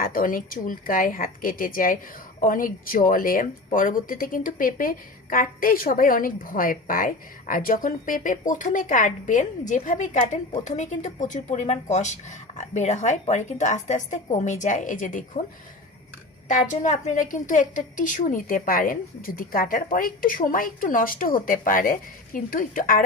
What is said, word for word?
হাত অনেক চুলকায়, হাত কেটে যায়, অনেক জলে। পরবর্তীতে কিন্তু পেঁপে কাটতেই সবাই অনেক ভয় পায়। আর যখন পেঁপে প্রথমে কাটবেন, যেভাবে কাটেন প্রথমে কিন্তু প্রচুর পরিমাণ কষ বেরা হয়, পরে কিন্তু আস্তে আস্তে কমে যায়। এই যে দেখুন, তার জন্য আপনারা কিন্তু একটা টিস্যু নিতে পারেন। যদি কাটার পরে একটু সময় একটু নষ্ট হতে পারে, কিন্তু একটু